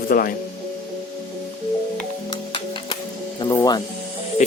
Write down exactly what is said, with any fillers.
the line. Number one, if